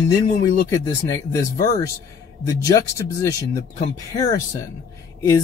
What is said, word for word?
And then when we look at this, this verse, the juxtaposition, the comparison